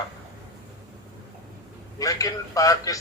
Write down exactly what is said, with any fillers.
लेकिन पाकिस्तान